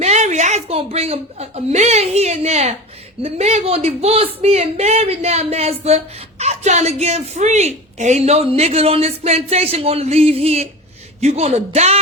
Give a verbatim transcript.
Married. I was going to bring a, a, a man here now. The man going to divorce me and marry now, master. I'm trying to get free. Ain't no nigga on this plantation going to leave here. You going to die.